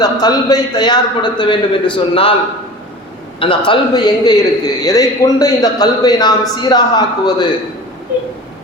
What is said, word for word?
அந்த கல்பை தயார்படுத்த வேண்டும் என்று சொன்னால் அந்த கல்பு எங்கே இருக்கு? எதை கொண்டு இந்த கல்பை நாம் சீராக ஆக்குவது?